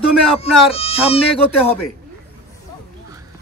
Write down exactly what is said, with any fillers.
মাধ্যমে আপনার সামনে এগোতে হবে।